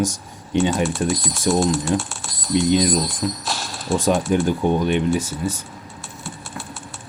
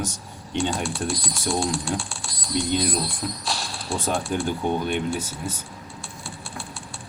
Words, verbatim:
Yine haritada kimse olmuyor. Bilginiz olsun. O saatleri de kovalayabilirsiniz.